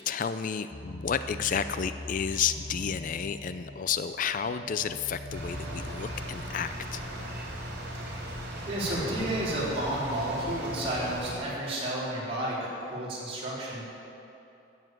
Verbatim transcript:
Tell me, what exactly is D N A, and also how does it affect the way that we look and act? Yeah, so D N A is a long molecule inside almost every cell in your body that holds instruction.